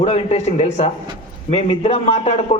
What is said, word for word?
కూడా ఇంట్రెస్టింగ్ తెలుసా, మేమిద్దరం మాట్లాడుకుంటూ